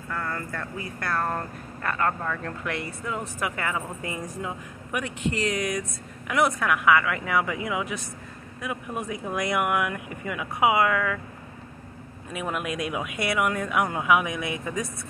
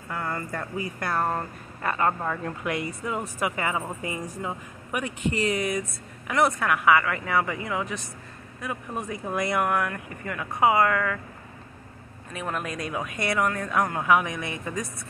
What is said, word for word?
um, that we found at our bargain place. Little stuffed animal things, you know, for the kids. I know it's kind of hot right now, but you know, just little pillows they can lay on if you're in a car and they want to lay their little head on it. I don't know how they lay, because this is